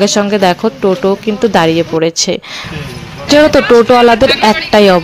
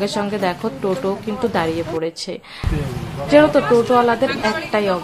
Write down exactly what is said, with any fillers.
সঙ্গে দেখো টোটো কিন্তু দাঁড়িয়ে পড়েছে। যেহেতু টোটোওয়ালাদের একটাই